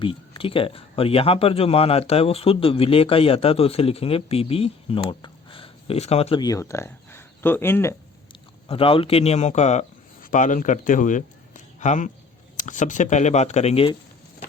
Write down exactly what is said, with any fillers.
B, ठीक है। और यहाँ पर जो मान आता है वो शुद्ध विलेय का ही आता है, तो इसे लिखेंगे पी बी नोट। तो इसका मतलब ये होता है। तो इन राउल के नियमों का पालन करते हुए हम सबसे पहले बात करेंगे